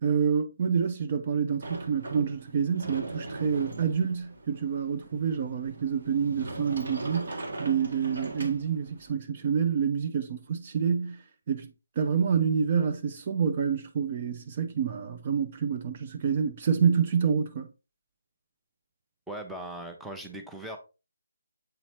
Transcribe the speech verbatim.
Euh, moi déjà, si je dois parler d'un truc qui m'a plu dans Jujutsu Kaisen, c'est la touche très euh, adulte que tu vas retrouver, genre avec les openings de fin, de début, les, les, les endings aussi qui sont exceptionnels. Les musiques, elles sont trop stylées. Et puis, t'as vraiment un univers assez sombre quand même, je trouve. Et c'est ça qui m'a vraiment plu, moi, dans Jujutsu Kaisen. Et puis, ça se met tout de suite en route, quoi. Ouais, ben, quand j'ai découvert